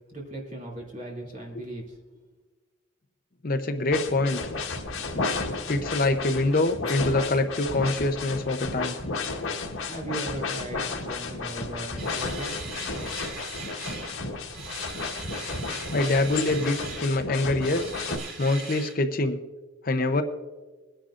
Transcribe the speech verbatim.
reflection of its values and beliefs. That's a great point. It's like a window into the collective consciousness of a time. Have you ever tried learning about philosophy? I dabbled a bit in my younger years, mostly sketching. I never